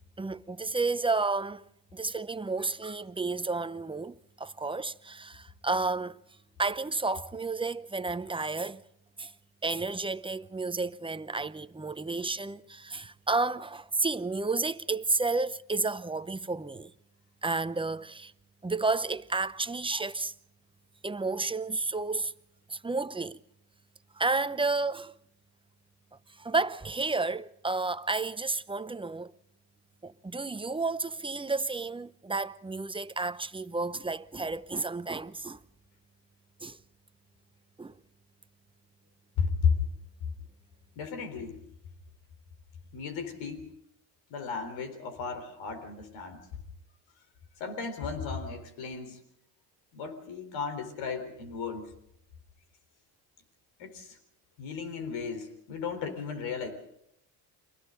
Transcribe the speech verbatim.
Mhm. This is um, this will be mostly based on mood, of course. Um, I think soft music when I'm tired, energetic music when I need motivation. Um, see, music itself is a hobby for me, and uh, because it actually shifts emotions so s- smoothly. And uh, but here, uh, I just want to know, do you also feel the same that music actually works like therapy sometimes? Definitely, music speak the language of our heart understands. Sometimes one song explains what we can't describe in words. It's healing in ways we don't even realize.